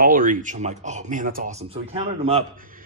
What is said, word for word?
dollar each. I'm like, oh man, that's awesome. So we counted them up